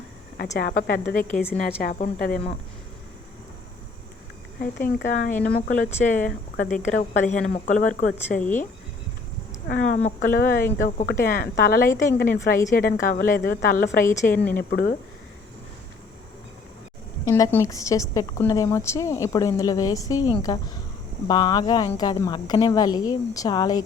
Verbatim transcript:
ఆ చేప పెద్దది ఎక్కేసిన చేప ఉంటుందేమో. అయితే ఇంకా ఎన్ని ముక్కలు వచ్చే, ఒక దగ్గర పదిహేను ముక్కల వరకు వచ్చాయి. ముక్కలు ఇంకా ఒక్కొక్కటి తలలు అయితే ఇంకా నేను ఫ్రై చేయడానికి అవ్వలేదు. తలలు ఫ్రై చేయను నేను ఇప్పుడు. ఇందాక మిక్స్ చేసి పెట్టుకున్నదేమొచ్చి ఇప్పుడు ఇందులో వేసి ఇంకా బాగా ఇంకా అది మగ్గనివ్వాలి. చాలా